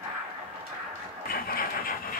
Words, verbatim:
(no speech)